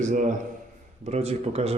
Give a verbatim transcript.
Za brodzik pokażę